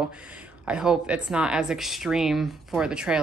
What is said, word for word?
I hope it's not as extreme for the trailer.